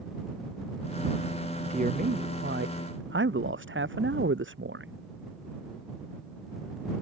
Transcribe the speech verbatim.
Dear me, why, I've lost half an hour this morning.